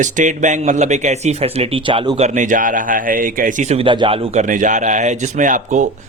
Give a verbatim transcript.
state bank मतलब एक ऐसी फैसिलिटी चालू करने जा रहा है, एक ऐसी सुविधा चालू करने जा रहा है जिसमें आपको